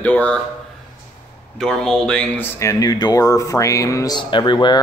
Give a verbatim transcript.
Door, door moldings and new door frames everywhere.